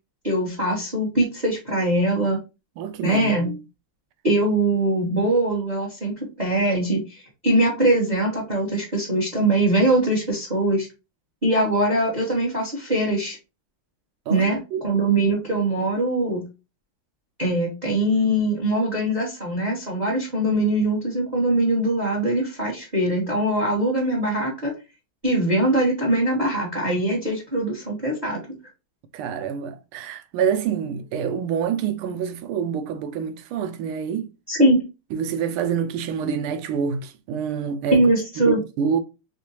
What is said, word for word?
Eu faço pizzas para ela, Ó, que né? legal. Eu bolo, ela sempre pede e me apresenta para outras pessoas também, vem outras pessoas. E agora eu também faço feiras, Ó, que né? O condomínio que eu moro é, tem uma organização, né? São vários condomínios juntos e o condomínio do lado ele faz feira. Então eu alugo a minha barraca e vendo ali também na barraca. Aí é dia de produção pesado. caramba. Mas assim, é, o bom é que, como você falou, o boca a boca é muito forte, né? Aí, Sim, e você vai fazendo o que chamam de network, um é, isso.